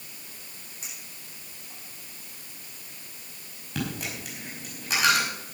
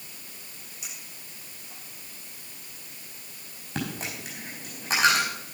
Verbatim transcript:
(no speech)